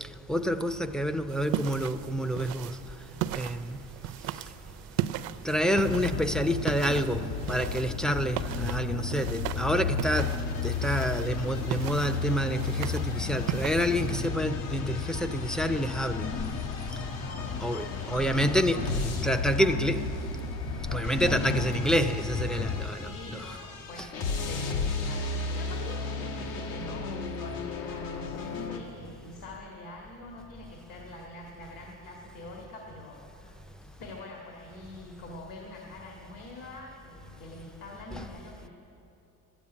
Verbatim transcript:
Otra cosa que a ver, a ver cómo, lo, cómo lo ves vos. Eh, traer un especialista de algo para que les charle a alguien, no sé, de, ahora que está, está de, de moda el tema de la inteligencia artificial, traer a alguien que sepa de inteligencia artificial y les hable. Obviamente ni, tratar que en inglés, obviamente tratar que sea en inglés, esa sería la, la, la, la. No tiene que ser la gran, la gran clase teórica, pero, pero bueno, por ahí como ver una cara nueva que les está hablando.